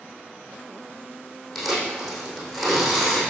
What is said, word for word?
(no speech)